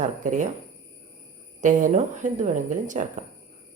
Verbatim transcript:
ശർക്കരയോ തേനോ എന്ത് വേണമെങ്കിലും ചേർക്കാം.